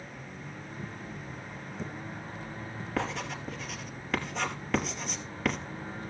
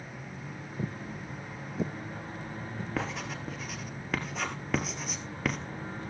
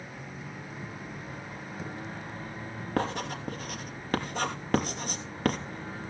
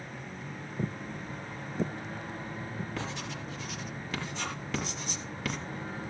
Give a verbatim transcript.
(no speech)